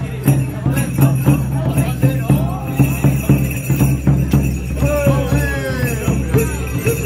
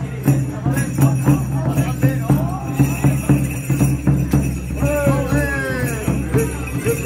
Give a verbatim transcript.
(no speech)